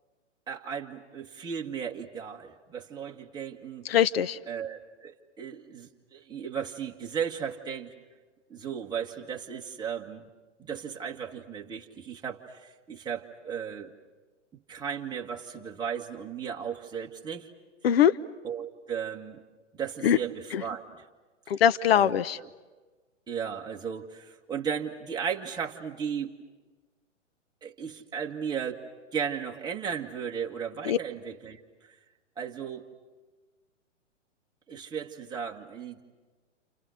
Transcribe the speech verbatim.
Äh, einem, äh, viel mehr egal, was Leute denken, Richtig. äh, äh, s i was die Gesellschaft denkt, so, weißt du, das ist, ähm das ist einfach nicht mehr wichtig. Ich habe ich habe, äh, keinem mehr was zu beweisen und mir auch selbst nicht. Mhm. Und, ähm, das ist sehr befreiend. Das glaube Äh, ich. ja, also und dann die Eigenschaften, die, äh, ich an mir gerne noch ändern würde oder J weiterentwickeln, also ist schwer zu sagen. I